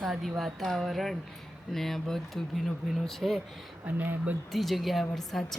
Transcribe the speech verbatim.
વરસાદી વાતાવરણ ને બધું ભીનું ભીનું છે અને બધી જગ્યાએ વરસાદ છે.